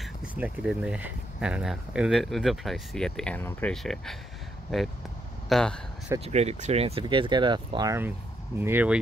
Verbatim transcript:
It's like in the, I don't know, in the, with the pricey at the end, I'm pretty sure. But uh, such a great experience. If you guys got a farm near where